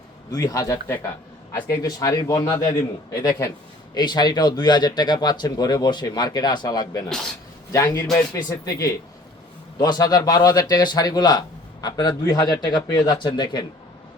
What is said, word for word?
দুই হাজার টাকা। আজকে একটু শাড়ির বন্যা দিয়ে দিমু। এই দেখেন এই শাড়িটাও দুই হাজার টাকা পাচ্ছেন ঘরে বসে, মার্কেটে আসা লাগবে না। জাহাঙ্গীর ভাইয়ের পেজের থেকে দশ হাজার বারো হাজার টাকার শাড়িগুলা আপনারা দুই হাজার টাকা পেয়ে যাচ্ছেন। দেখেন